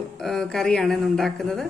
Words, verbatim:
കറിയാണ് ഇന്ന് ഉണ്ടാക്കുന്നത്.